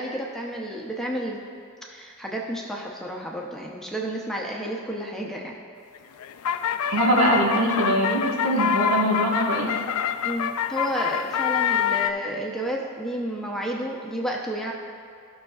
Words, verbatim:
كده بتعمل بتعمل حاجات مش صح بصراحة برضه، يعني مش لازم نسمع الأهالي في كل حاجة يعني. ماما بقى بيديني صغيرين في السن، هو ده موضوعنا كويس. هو فعلا ال- الجواز ليه مواعيده، ليه وقته يعني.